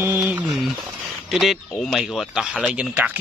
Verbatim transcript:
Tidit. Oh my god, tahala yan kaki.